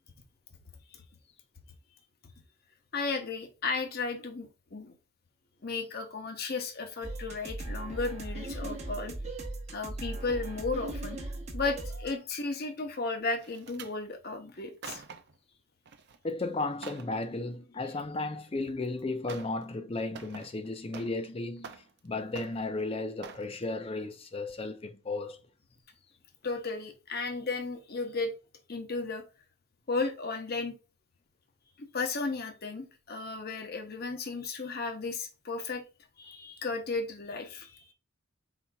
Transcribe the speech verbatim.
I agree. I try to make a conscious effort to write longer mails or call uh, people more often, but it's easy to fall back into old habits. It's a constant battle. I sometimes feel guilty for not replying to messages immediately, but then I realize the pressure is uh, self imposed. Totally. And then you get into the whole online persona thing uh, where everyone seems to have this perfect curated life.